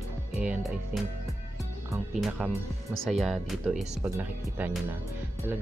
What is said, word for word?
And I think ang pinaka masaya dito is pag nakikita nyo na talaga